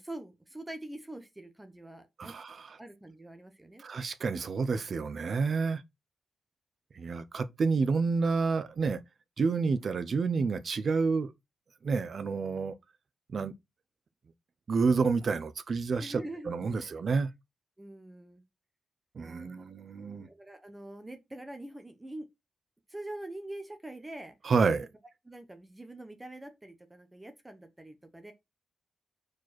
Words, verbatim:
そう相対的に損してる感じは、あはあ。ある感じはありますよね。確かにそうですよね。いや、勝手にいろんなね、じゅうにんいたらじゅうにんが違うね、あの、なん偶像みたいのを作り出しちゃったようなもんですよね。うーん。うーいや、ん。だからあのね、だからにほににん通常の人間社会で、はい。なんかなんか自分の見た目だったりとか、なんか威圧感だったりとかで